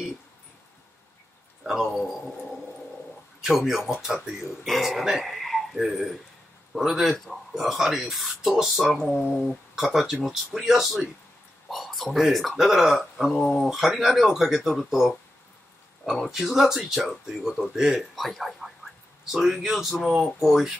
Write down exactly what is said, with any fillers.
あのー、興味を持ったというですかね、えー、それでやはり太さも形も作りやすい。あ、そうなんですか。えー、だからあのー、針金をかけとるとあの傷がついちゃうということで、はいはいはいはい、そういう技術もこう引っ